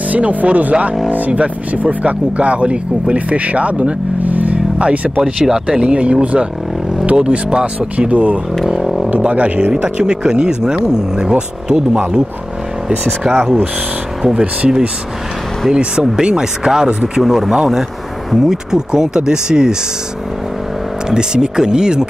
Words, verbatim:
Se não for usar, se, vai, se for ficar com o carro ali com, com ele fechado, né? Aí você pode tirar a telinha e usa todo o espaço aqui do, do bagageiro. E tá aqui o mecanismo, né? Um negócio todo maluco. Esses carros conversíveis, eles são bem mais caros do que o normal, né? Muito por conta desses, desse mecanismo